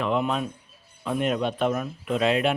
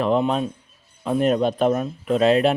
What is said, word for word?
હવામાન અને વાતાવરણ તો રાયડા